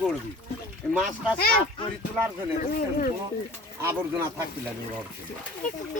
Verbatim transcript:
করবি মাছটা সাফ করে তোলার জন্য আবর্জনা থাকতে লাগবে ভাবছি